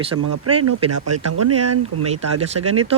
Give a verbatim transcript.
Sa mga preno, pinapalitan ko na yan. Kung may tagas sa ganito,